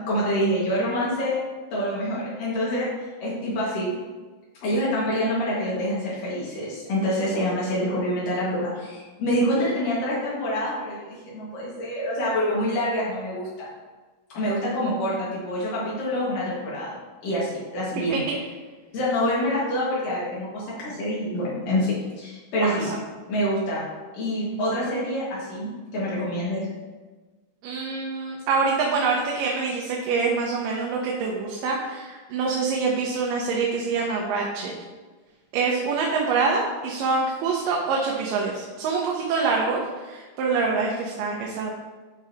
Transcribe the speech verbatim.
Como te dije, yo romance, todo lo mejor. Entonces, es tipo así. Ellos están peleando para que los dejen ser felices. Entonces se llama así el descubrimiento de la bruja. Me di cuenta que tenía tres temporadas, pero yo dije, no puede ser. O sea, porque muy largas no me gusta. Me gusta como corta, tipo ocho capítulos, una temporada. Y así, la siguiente. O sea, no vermelas todas porque a ver, tengo cosas que hacer y bueno, en fin. Pero sí, me gusta. ¿Y otra serie así que me recomiendes? Mm, ahorita, bueno, ahorita que ya me dijiste que es más o menos lo que te gusta, no sé si has visto una serie que se llama Ratchet. Es una temporada y son justo ocho episodios. Son un poquito largos, pero la verdad es que está, está